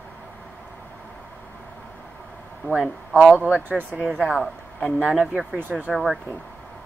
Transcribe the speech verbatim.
when all the electricity is out and none of your freezers are working,